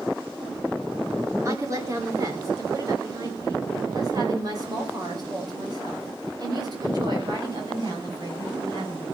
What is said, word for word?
I could let down the nets to put it up behind me, thus having my small cars full to myself, and used to enjoy riding up and down the